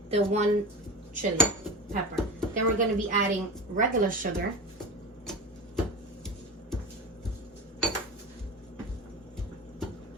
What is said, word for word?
the one chili pepper. Then we're going to be adding regular sugar.